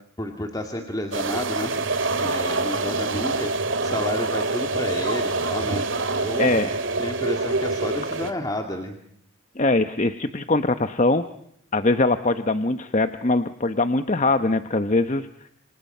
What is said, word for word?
por, por estar sempre lesionado, né? Não joga nunca, o salário vai tudo pra ele e tal, mas eu É, tenho a impressão que é só decisão errada ali. é esse, esse tipo de contratação, às vezes ela pode dar muito certo, como ela pode dar muito errado, né? Porque às vezes